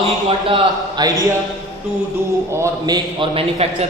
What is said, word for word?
It got the idea to do or make or manufacture